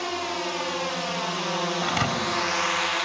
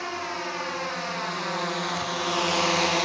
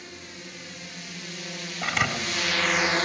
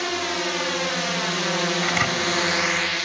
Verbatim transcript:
(no speech)